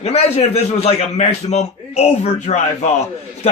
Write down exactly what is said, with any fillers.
And imagine if this was like a maximum overdrive, uh,